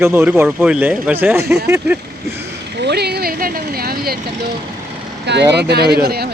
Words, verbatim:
ഒന്നും ഒരു കുഴപ്പമില്ലേ, പക്ഷേ വേറെ എന്തിനാ